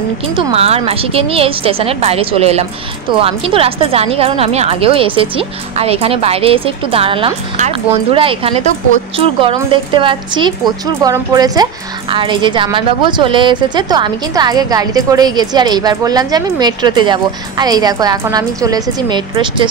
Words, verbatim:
কিন্তু মা আর মাসিকে নিয়ে স্টেশনের বাইরে চলে এলাম। তো আমি কিন্তু রাস্তা জানি, কারণ আমি আগেও এসেছি। আর এখানে বাইরে এসে একটু দাঁড়ালাম। আর বন্ধুরা এখানে তো প্রচুর গরম দেখতে পাচ্ছি, প্রচুর গরম পড়েছে। আর এই যে জামাইবাবুও চলে এসেছে। তো আমি কিন্তু আগে গাড়িতে করেই গেছি, আর এইবার বললাম যে আমি মেট্রোতে যাব। আর এই দেখো এখন আমি চলে এসেছি মেট্রো স্টেশন।